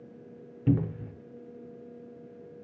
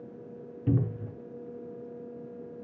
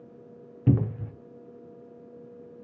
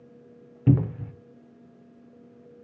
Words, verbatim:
(no speech)